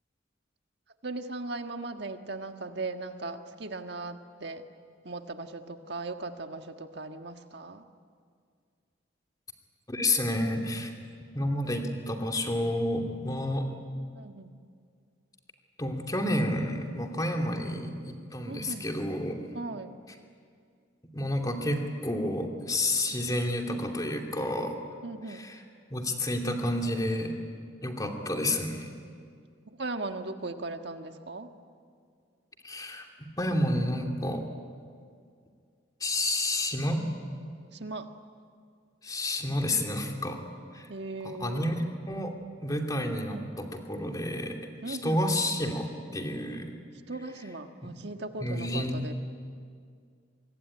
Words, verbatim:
服部さんが今まで行った中で、なんか好きだなって思った場所とか、良かった場所とかありますか？そうですね。今まで行った場所は、うんうん。と、去年、和歌山に行ったんですけど、はい。まあなんか結構自然豊かというか、うんうん。落ち着いた感じで良かったですね。岡山のどこ行かれたんですか？和歌山のなんか、島島。島ですね、なんか。へあアニメえ。の舞台になったところで、うんうん。人ヶ島っていう人ヶ島。あ、聞いたことなかった無人です。